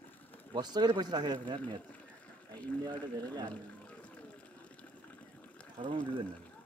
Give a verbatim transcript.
बस्छ गरी पैसा राखेको छ यार नेट इन्डियाबाट धेरैले हाल्नु खराउनु दिदैन